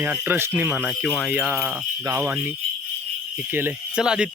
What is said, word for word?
या ट्रस्टनी म्हणा किंवा या गावांनी हे केले. चला आदित्य